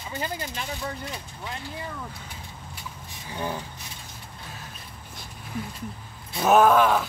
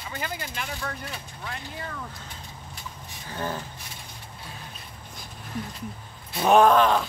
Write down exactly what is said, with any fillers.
Are we having another version of Grenier? Ah!